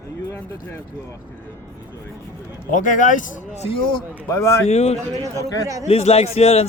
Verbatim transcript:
Okay guys, see you. Bye bye. See you. Okay. Please like, share and